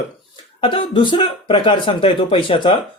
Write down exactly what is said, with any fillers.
आता दुसरा प्रकार सांगता येतो पैशाचा,